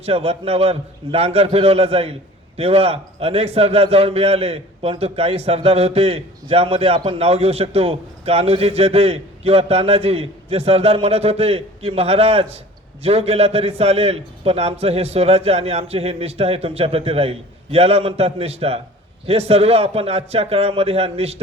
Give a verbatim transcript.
वतनावर नांगर फिरवला जाईल तेव्हा अनेक सरदार जाऊन मिळाले, परंतु काही सरदार होते ज्यामध्ये आपण नाव घेऊ शकतो कान्होजी जेधे किंवा तानाजी, जे सरदार म्हणत होते की महाराज जीव गेला तरी चालेल, पण आमचं हे स्वराज्य आणि आमची हे निष्ठा हे तुमच्या प्रती राहील, याला म्हणतात निष्ठा। हे सर्व आपण आजच्या काळामध्ये ह्या निष्ठा